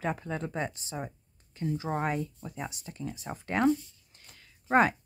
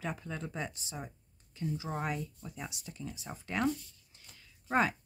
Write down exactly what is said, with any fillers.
up a little bit so it can dry without sticking itself down. Right,